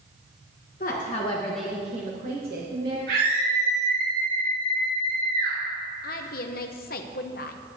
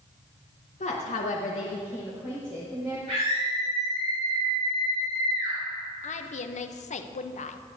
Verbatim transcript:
But, however they became acquainted, the Mer- I'd be a nice sight, wouldn't I?